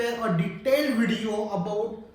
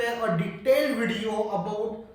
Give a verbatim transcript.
a detailed video about